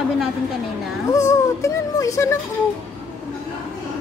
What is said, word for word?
Sabi natin kanina. Oo, tingnan mo, isa lang oh.